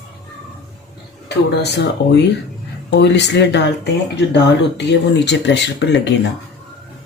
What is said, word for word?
थोड़ा सा oil oil इसलिए डालते हैं कि जो दाल होती है वो नीचे प्रेशर पे लगे ना।